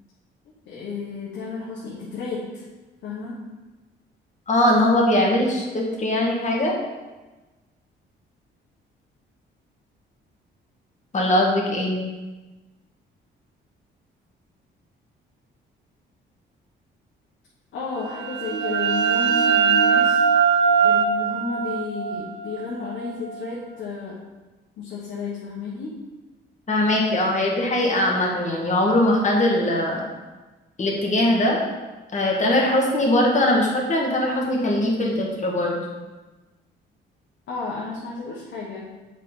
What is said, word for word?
إيه تامر حسني تترات، فاهمة؟ اه، ان هو بيعملش تتر يعني حاجة، ولا قصدك ايه؟ اه حاجة زي كده، يعني هو مش من الناس اللي هما بي... بيغنوا أغاني تترات آه، مسلسلات، فاهماني؟ فهماكي. اه، هي دي حقيقة عامة، يعني عمره ما خد ال- الاتجاه ده. آه، تامر حسني برضه انا مش فاكرة ان تامر حسني كان ليه في التتر برضه. اه انا مسمعتلوش حاجة.